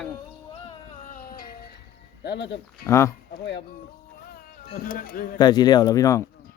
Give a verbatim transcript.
แล้วเราจะเอาไปเอาใกล้สีเหลี่ยวแล้วพี่น้อง